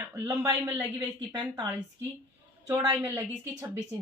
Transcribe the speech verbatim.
लंबाई में लगी हुई इसकी पैंतालीस की, चौड़ाई में लगी इसकी छब्बीस इंच।